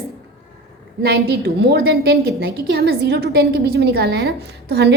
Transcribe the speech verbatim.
ninety two, more than ten कितना है, क्योंकि हमें जीरो टू टेन के बीच में निकालना है ना, तो हंड्रेड